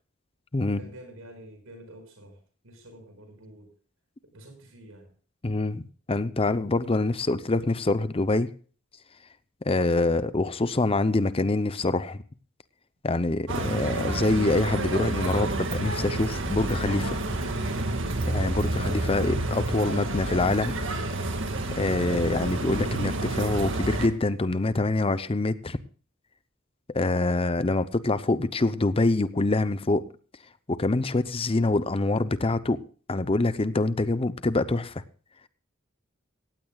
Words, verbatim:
مم. كان جامد يعني، جامد أوي بصراحة، نفسي أروحه برضو، اتبسطت فيه يعني. مم. انت عارف برضو انا نفسي قلت لك نفسي اروح دبي. آه وخصوصا عندي مكانين نفسي اروحهم. يعني آه زي اي حد بيروح الامارات ببقى نفسي اشوف برج خليفة. يعني برج خليفة اطول مبنى في العالم. آه يعني بيقول لك ان ارتفاعه كبير جدا ثمانمائة وثمانية وعشرين متر. آه لما بتطلع فوق بتشوف دبي كلها من فوق. وكمان شوية الزينة والانوار بتاعته، انا بقول لك انت وانت جابه بتبقى تحفة.